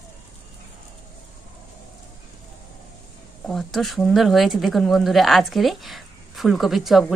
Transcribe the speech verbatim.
কত সুন্দর হয়েছে দেখুন বন্ধুরা আজকের এই ফুলকপির চপগুলো।